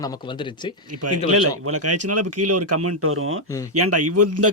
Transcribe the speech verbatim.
நமக்கு வந்துருச்சு. இப்போ இல்ல இல்ல இவ்வளவு கழிச்சனால இப்ப கீழே ஒரு கமெண்ட் வரும், ஏன்டா இவ இந்த